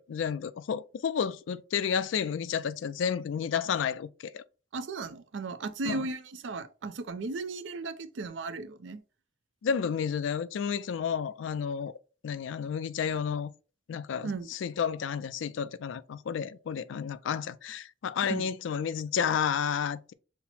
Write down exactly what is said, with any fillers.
全部。ほ、ほぼ売ってる安い麦茶たちは全部煮出さないで OK だよ。あ、そうなの？あの、熱いお湯にさ、うん、あ、そうか、水に入れるだけっていうのもあるよね。全部水だよ。うちもいつも、あの、何、あの、麦茶用の、なんか、水筒みたいなあんじゃん。水筒っていうかなんか、ほれ、ほれ、あ、なんかあんじゃん。あ、あれにいつも水ジャーって